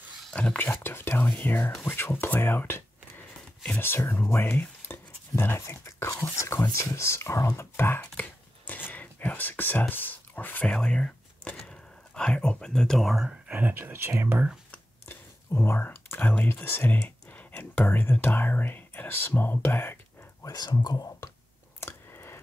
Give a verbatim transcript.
an objective down here which will play out in a certain way, and then I think the consequences are on the back. We have success or failure. I open the door and enter the chamber, or I leave the city and bury the diary in a small bag with some gold.